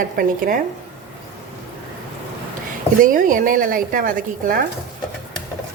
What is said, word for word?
Add பண்ணிக்கிறேன். இதையும் எண்ணெயில் லைட்டாக வதக்கிக்கலாம்.